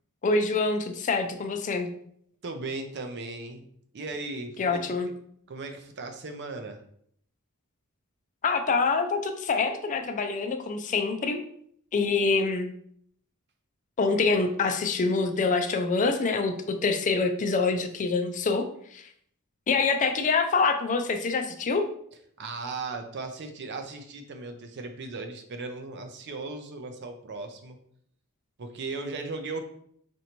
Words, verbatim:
Oi, João, tudo certo com você? Tô bem também. E aí, Que como é que, ótimo. como é que tá a semana? Ah, tá, tá tudo certo, né? Trabalhando, como sempre. E ontem assistimos The Last of Us, né? O, o terceiro episódio que lançou. E aí até queria falar com você. Você já assistiu? Ah, tô assistindo. Assisti também o terceiro episódio, esperando ansioso lançar o próximo. Porque eu já joguei o